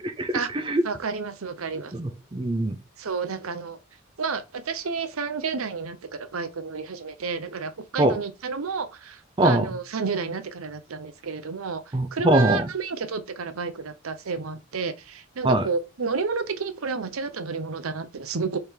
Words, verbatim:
あ、わかりますわかります。うん。そう、なんかあの、まあ、私さんじゅう代になってからバイクに乗り始めて、だから北海道に行ったのも、あはの、さんじゅう代になってからだったんですけれども、あ、車のは免許取ってからバイクだったせいもあって、なんあ、かはこう、乗り物的にこれは間違った乗り物だなっていうのすごく